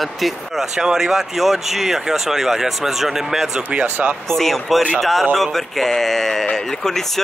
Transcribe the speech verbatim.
Allora, siamo arrivati oggi, a che ora siamo arrivati? Verso mezzogiorno e mezzo qui a Sapporo. Sì, un po' in ritardo perché le condizioni